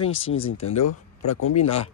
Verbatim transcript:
em cinza, entendeu? Pra combinar.